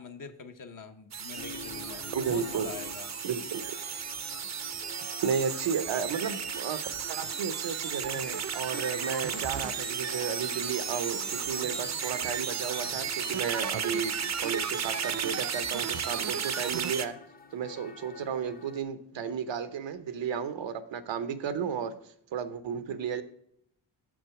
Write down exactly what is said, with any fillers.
मंदिर कभी चलना, मैं लेके चलूंगा। बिल्कुल नहीं, अच्छी मतलब काफ़ी अच्छी अच्छी जगह है और मैं चाह रहा था कि जैसे अभी दिल्ली आऊँ, क्योंकि मेरे पास थोड़ा टाइम बचा हुआ था, क्योंकि मैं अभी कॉलेज के साथ साथ थिएटर करता हूँ तो शाम को तो टाइम मिल रहा है। तो मैं सो, सोच रहा हूँ एक दो दिन टाइम निकाल के मैं दिल्ली आऊँ और अपना काम भी कर लूँ और थोड़ा घूम फिर लिया